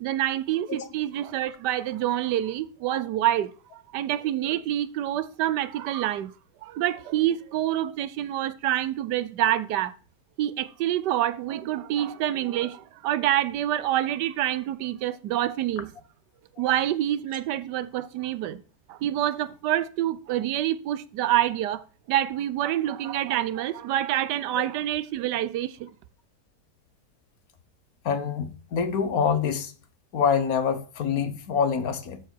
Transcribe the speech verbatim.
The nineteen sixties research by the John Lilly was wild and definitely crossed some ethical lines. But his core obsession was trying to bridge that gap. He actually thought we could teach them English or that they were already trying to teach us Dolphinese. While his methods were questionable, he was the first to really push the idea that we weren't looking at animals but at an alternate civilization. And they do all this while never fully falling asleep.